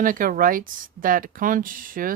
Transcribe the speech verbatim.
Seneca writes that conscious